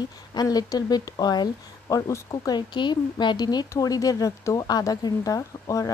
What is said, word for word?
and little bit oil और उसको करके मैरिनेट थोड़ी देर रख दो, आधा घंटा, और